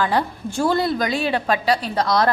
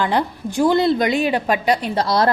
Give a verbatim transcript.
ஜூனில் வெளியிடப்பட்ட இந்த ஆறாம்